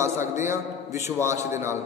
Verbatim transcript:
ਆ ਸਕਦੇ ਹਾਂ ਵਿਸ਼ਵਾਸ ਦੇ ਨਾਲ।